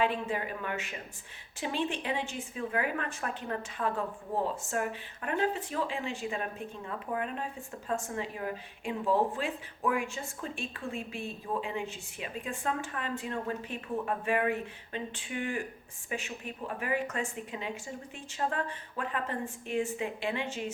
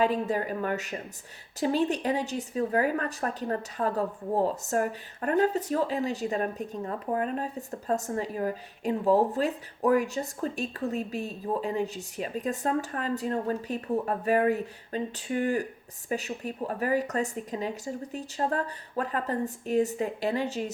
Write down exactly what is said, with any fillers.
hiding their emotions. To me, the energies feel very much like in a tug of war. So I don't know if it's your energy that I'm picking up, or I don't know if it's the person that you're involved with, or it just could equally be your energies here. Because sometimes, you know, when people are very, when two special people are very closely connected with each other, what happens is their energies